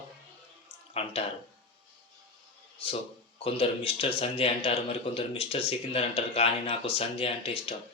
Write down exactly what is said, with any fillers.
అంటారు. సో కొందరు మిస్టర్ సంజయ్ అంటారు, మరి కొందరు మిస్టర్ సికిందర్ అంటారు. కానీ నాకు సంజయ్ అంటే ఇష్టం.